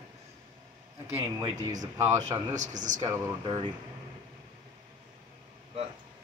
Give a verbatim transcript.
I can't even wait to use the polish on this because this got a little dirty. But